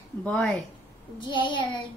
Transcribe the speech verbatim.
Boy. J L